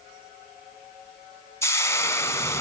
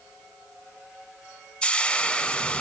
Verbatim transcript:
(no speech)